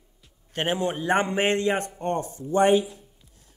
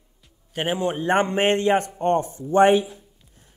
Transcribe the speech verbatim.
tenemos las medias of y